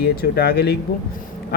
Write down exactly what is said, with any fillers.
দিয়েছে ওটা আগে লিখব।